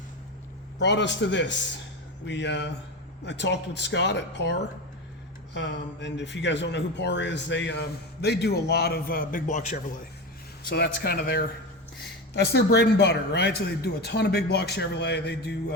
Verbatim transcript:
brought us to this. We uh, I talked with Scott at Par, um, and if you guys don't know who Par is, they um, they do a lot of uh, big block Chevrolet. So that's kind of their that's their bread and butter, right? So they do a ton of big block Chevrolet. They do